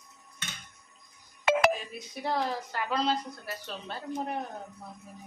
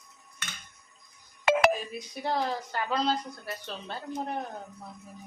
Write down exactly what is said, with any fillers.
ऋषिर श्रावण मास सेटा सोमवार मोर